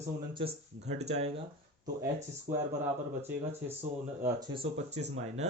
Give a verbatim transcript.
सौ उनचास घट जाएगा तो एच स्क्वायर बराबर बचेगा छह सौ छह सौ पच्चीस माइनस